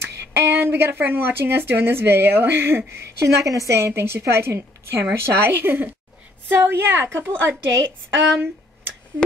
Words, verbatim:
And we got a friend watching us doing this video. She's not gonna say anything, she's probably too camera shy. So yeah, a couple updates. Um,